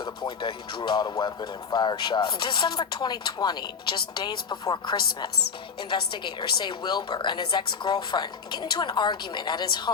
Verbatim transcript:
to the point that he drew out a weapon and fired shots. December twenty twenty, just days before Christmas. Investigators say Wilbur and his ex-girlfriend get into an argument at his home.